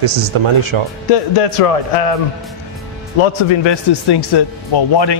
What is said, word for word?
This is the money shot. Th that's right. Um, lots of investors think that, well, why don't